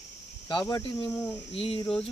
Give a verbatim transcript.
కాబట్టి మేము ఈరోజు